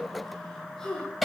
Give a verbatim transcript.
(no speech)